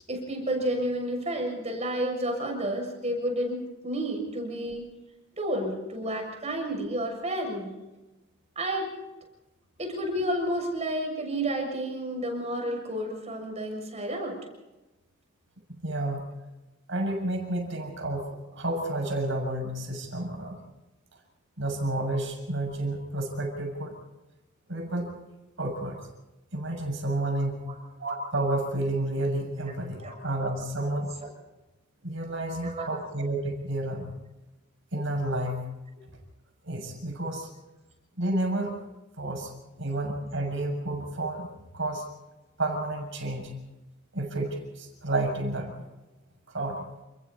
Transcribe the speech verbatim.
If people genuinely felt the lives of others, they wouldn't need to be told to act kindly or fairly. I, it would be almost like rewriting the moral code from the inside out. Yeah, and it make me think of how fragile the world system are. The smallest nudge in perspective could ripple outwards. Imagine someone in power feeling really empathic, or someone realizing how chaotic their inner life is because they never pause. Even a day could fall cause permanent change if it is right in the crowd.